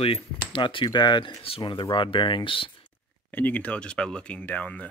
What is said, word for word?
Not too bad. This is one of the rod bearings, and you can tell just by looking down the